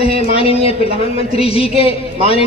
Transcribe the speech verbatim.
माननीय प्रधानमंत्री जी के माननीय